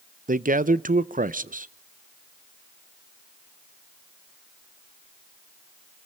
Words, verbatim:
They gathered to a crisis.